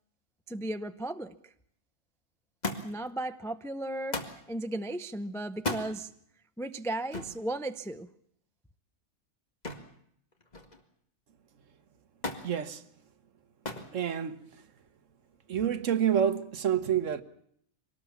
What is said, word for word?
to be a republic, not by popular indignation, but because rich guys wanted to. Yes, and you were talking about something that